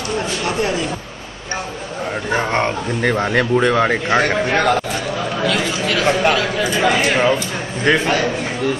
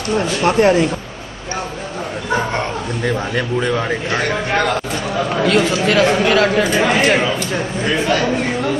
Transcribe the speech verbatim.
खाते आ रहे हैं खिंदे वाले बूढ़े वाले